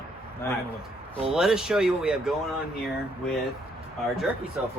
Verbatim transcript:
Not right. even well, let us show you what we have going on here with our jerky so far.